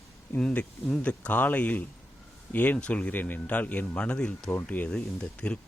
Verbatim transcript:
இந்த இந்த காலையில் ஏன் சொல்கிறேன் என்றால், என் மனதில் தோன்றியது இந்த திரு